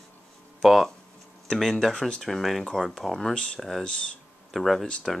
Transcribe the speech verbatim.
But the main difference between mine and carbon polymers is the rivets down